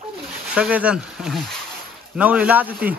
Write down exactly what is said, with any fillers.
सगळेजण नवरीला आदिती